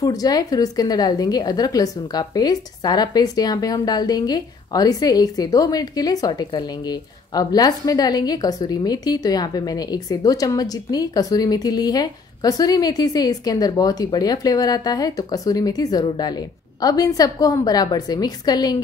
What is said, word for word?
फूट जाए फिर उसके अंदर डाल देंगे अदरक लहसुन का पेस्ट। सारा पेस्ट यहाँ पे हम डाल देंगे और इसे एक से दो मिनट के लिए सौटे कर लेंगे। अब लास्ट में डालेंगे कसूरी मेथी। तो यहाँ पे मैंने एक से दो चम्मच जितनी कसूरी मेथी ली है। कसूरी मेथी से इसके अंदर बहुत ही बढ़िया फ्लेवर आता है, तो कसूरी मेथी जरूर डालें। अब इन सबको हम बराबर से मिक्स कर लेंगे।